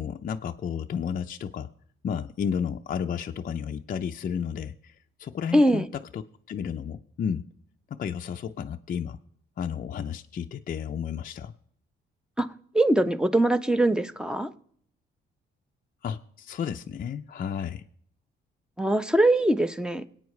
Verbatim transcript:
なんかこう友達とか、まあ、インドのある場所とかには行ったりするので、そこらえ辺コンえ。タクト取ってみるのも、うん、なんか良さそうかなって今、あの、お話聞いてて思いました。あ、インドにお友達いるんですか？あ、そうですね。はい。ああ、それいいですね。